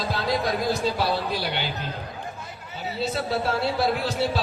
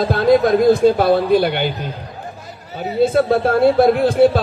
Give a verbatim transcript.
बताने पर भी उसने पाबंदी लगाई थी, और ये सब बताने पर भी उसने